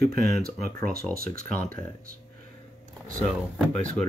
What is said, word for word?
two pins across all six contacts. So basically